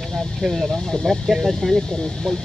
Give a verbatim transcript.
Cái bát chết đã sáng nhất còn